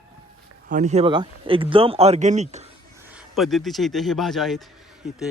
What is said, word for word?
आणि हे बघा एकदम ऑर्गॅनिक पद्धतीचे इथे हे भाज्या आहेत. इथे